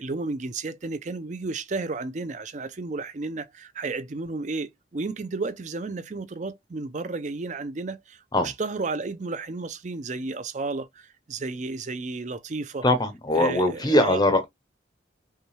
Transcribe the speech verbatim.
اللي هم من جنسيات تانية كانوا بييجوا يشتهروا عندنا عشان عارفين ملحنيننا هيقدموا لهم إيه، ويمكن دلوقتي في زماننا في مطربات من برّه جايين عندنا آه. واشتهروا على أيدي ملحنين مصريين زي أصالة، زي زي لطيفة طبعًا، و وفي آآ على رأ